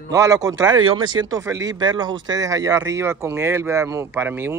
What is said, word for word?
No, a lo contrario, yo me siento feliz verlos a ustedes allá arriba con él, ¿verdad? Para mí un